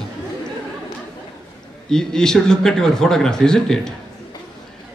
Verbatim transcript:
You, you should look at your photograph, isn't it?